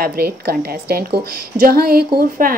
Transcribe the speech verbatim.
favourite contestant को, जहां एक और फैन